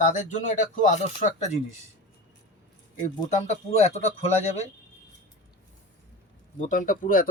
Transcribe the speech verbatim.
তাদের জন্য এটা খুব আদর্শ একটা জিনিস। এই বোতামটা পুরো এতটা খোলা যাবে, বোতামটা পুরো এত